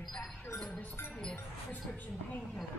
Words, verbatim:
Manufactured or distributed prescription painkillers.